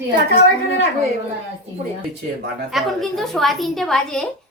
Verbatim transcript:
এখন কিন্তু সোয়া তিনটে বাজে,